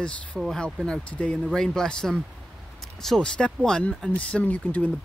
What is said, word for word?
for helping out today in the rain, bless them. So step one, and this is something you can do in the